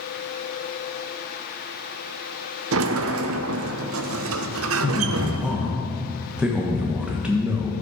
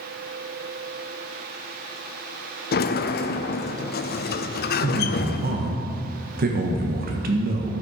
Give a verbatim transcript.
They only want to know.